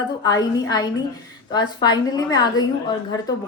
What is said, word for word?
तो आई नहीं आई नहीं तो आज फाइनली मैं आ गई हूँ और घर तो